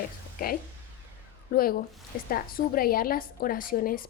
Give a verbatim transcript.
eso, ¿ok? Luego está subrayar las oraciones